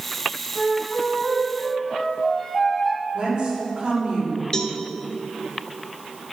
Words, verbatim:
Whence come you?